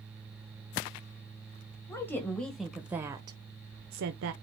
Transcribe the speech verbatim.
Why didn't we think of that? Said that